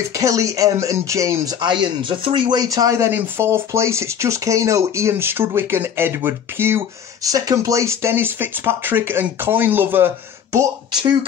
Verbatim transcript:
Kelly M and James Irons. A three-way tie then in fourth place. It's Just Kano, Ian Strudwick and Edward Pugh. Second place, Dennis Fitzpatrick and Coin Lover. But two